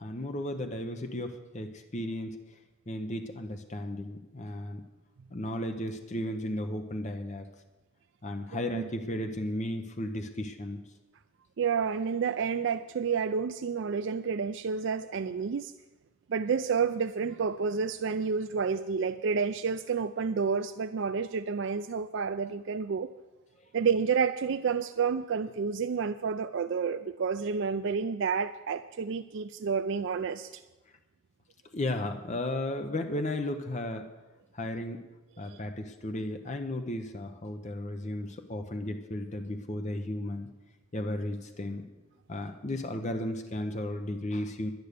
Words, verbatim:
and moreover the diversity of experience enrich understanding, and knowledge is thrives in the open dialogues, and hierarchy fades in meaningful discussions. Yeah, and in the end, actually, I don't see knowledge and credentials as enemies, but they serve different purposes when used wisely. Like credentials can open doors, but knowledge determines how far that you can go. The danger actually comes from confusing one for the other because remembering that actually keeps learning honest. Yeah, uh, when, when I look uh, hiring uh, practice today, I notice uh, how the resumes often get filtered before the human ever reach them. Uh, this algorithm scans our degrees, you